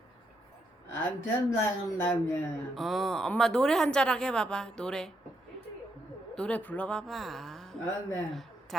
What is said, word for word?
엄청 생각나면. 어, 엄마 노래 한 자락 해봐봐. 노래. 노래 불러봐봐. 아, 네.